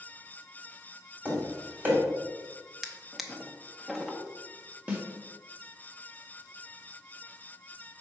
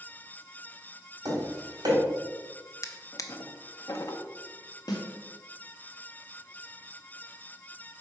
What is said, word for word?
(no speech)